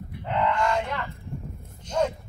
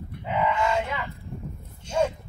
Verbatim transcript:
Uh, yeah. Hey.